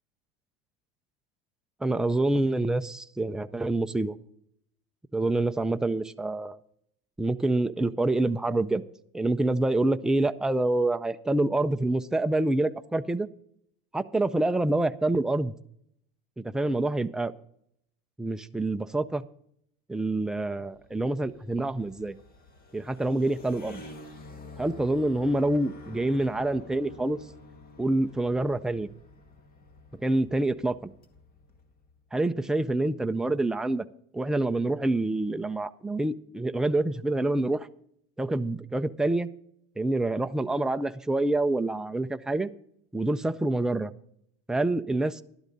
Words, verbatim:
انا اظن الناس يعني هتعمل مصيبه. اظن الناس عامه مش ه... ممكن الحوار يقلب بحرب بجد. يعني ممكن الناس بقى يقول لك ايه، لا ده هيحتلوا الارض في المستقبل، ويجي لك افكار كده. حتى لو في الاغلب لو هيحتلوا الارض، انت فاهم الموضوع هيبقى مش بالبساطه ال- اللي هو مثلا هتمنعهم ازاي. يعني حتى لو هم جايين يحتلوا الارض، هل تظن ان هم لو جايين من عالم تاني خالص، قول في مجره تانيه، مكان تاني اطلاقا، هل انت شايف ان انت بالموارد اللي عندك، واحنا لما بنروح ال... لما ناويين لغايه دلوقتي مش عارفين غالبا نروح كوكب كواكب تانيه، فاهمني؟ رحنا القمر قعدنا فيه شويه ولا عملنا كام حاجه، ودول سافروا مجره. فهل الناس